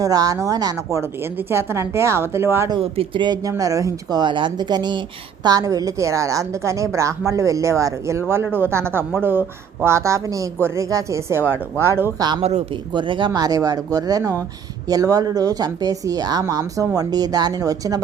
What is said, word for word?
రాను అని అనకూడదు. ఎందుచేతనంటే అవతలివాడు పితృయజ్ఞం నిర్వహించుకోవాలి, అందుకని తాను వెళ్ళి తీరాలి. అందుకని బ్రాహ్మణులు వెళ్ళేవారు. ఇల్వలుడు తన తమ్ముడు వాతాపిని గొర్రెగా చేసేవాడు. వాడు కామరూపి, గొర్రెగా మారేవాడు. గొర్రెను ఇల్వలుడు చంపేసి ఆ మాంసం వండి దానిని వచ్చిన